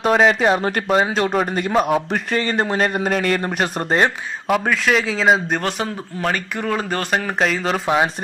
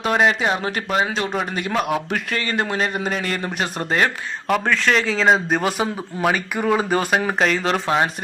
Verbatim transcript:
പത്തോരായിരത്തി അറുന്നൂറ്റി പതിനഞ്ച് വോട്ടോട്ട് നിൽക്കുമ്പോൾ അഭിഷേകിന്റെ മുന്നേറ്റം എന്തിനാണ് ഈ നിമിഷം ശ്രദ്ധേയം. അഭിഷേക് ഇങ്ങനെ ദിവസം മണിക്കൂറുകളും ദിവസങ്ങളും കഴിയുന്നതോറും ഫാൻസിന്